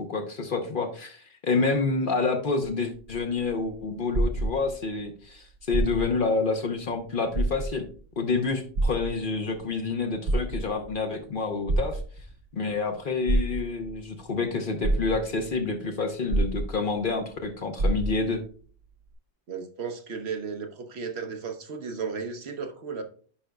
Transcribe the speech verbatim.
ou quoi que ce soit, tu vois. Et même à la pause déjeuner ou au boulot, tu vois, c'est, c'est devenu la, la solution la plus facile. Au début, je prenais, je, je cuisinais des trucs et je ramenais avec moi au taf. Mais après, je trouvais que c'était plus accessible et plus facile de, de commander un truc entre midi et deux. Ben, je pense que les, les- les propriétaires des fast-food, ils ont réussi leur coup là.